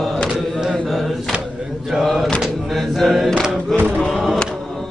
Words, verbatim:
दर्शन जाग नजर